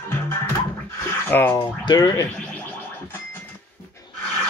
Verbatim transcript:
Oh, dirty.